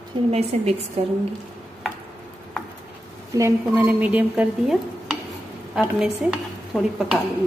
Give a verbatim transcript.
फिर मैं इसे मिक्स करूँगी। फ्लेम को मैंने मीडियम कर दिया। अब मैं इसे थोड़ी पका लूँगी।